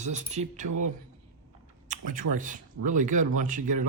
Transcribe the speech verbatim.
This cheap tool, which works really good once you get it